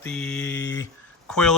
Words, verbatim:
The coil